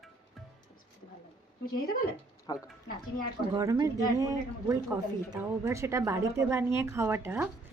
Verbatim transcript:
গরমের দিনে ওই কফি, তাও আবার সেটা বাড়িতে বানিয়ে খাওয়াটা